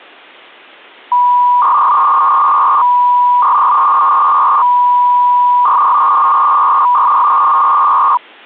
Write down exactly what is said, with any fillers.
(no speech)